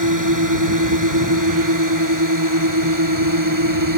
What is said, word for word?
(no speech)